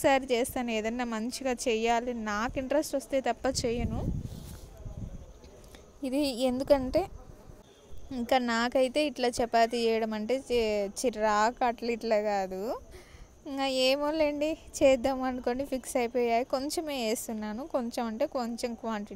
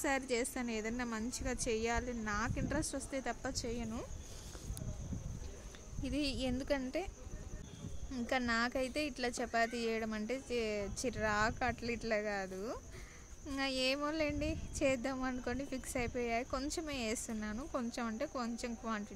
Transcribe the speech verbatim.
ఒకసారి చేస్తాను, ఏదన్నా మంచిగా చేయాలి నాకు ఇంట్రెస్ట్ వస్తే తప్ప చేయను. ఇది ఎందుకంటే ఇంకా నాకైతే ఇట్లా చపాతీ చేయడం అంటే చిరాకు, అట్లా ఇట్లా కాదు. ఇంకా ఏమోలేండి చేద్దాం అనుకోండి ఫిక్స్ అయిపోయాయి. కొంచెమే వేస్తున్నాను, కొంచెం అంటే కొంచెం క్వాంటిటీ.